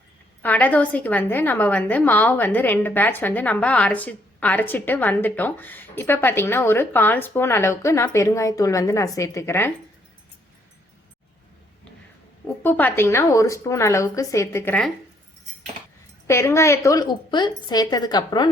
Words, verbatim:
அடை தோசைக்கு வந்து நம்ம வந்து மாவு வந்து ரெண்டு பேட்ச் வந்து நம்ம அரைச்சி அரைச்சிட்டு வந்துட்டோம். இப்போ பார்த்தீங்கன்னா ஒரு கால் ஸ்பூன் அளவுக்கு நான் பெருங்காயத்தூள் வந்து நான் சேர்த்துக்கிறேன். உப்பு பார்த்தீங்கன்னா ஒரு ஸ்பூன் அளவுக்கு சேர்த்துக்கிறேன். பெருங்காயத்தூள் உப்பு சேர்த்ததுக்கப்புறம்